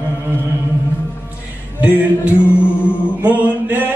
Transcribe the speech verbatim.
de tout mon être.